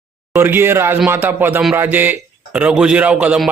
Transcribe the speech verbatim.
स्वर्गीय राजमाता पद्मराजे रघुजीराव कदम